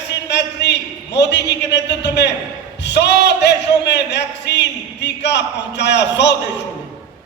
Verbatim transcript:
Vaccine मैत्री मोदी जी के नेतृत्व में सौ देशों में वैक्सीन टीका पहुंचाया, सौ देशों में।